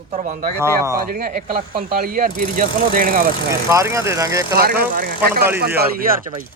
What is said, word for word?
ਪੁੱਤਰ ਬੰਦਾ ਕਿ ਤੇ ਆਪਾਂ ਜਿਹੜੀਆਂ ਇੱਕ ਲੱਖ ਪੰਤਾਲੀ ਹਜ਼ਾਰ ਰੁਪਏ ਦੀ ਜਸ ਨੂੰ ਦੇਣੀਆਂ ਬੱਚੀਆਂ ਸਾਰੀਆਂ ਦੇ ਦਾਂਗੇ ਇੱਕ ਲੱਖ ਪੰਤਾਲੀ ਹਜ਼ਾਰ ਚ ਬਾਈ।